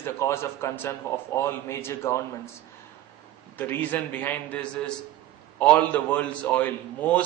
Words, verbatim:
the cause of concern of all major governments. The reason behind this is all the world's oil, most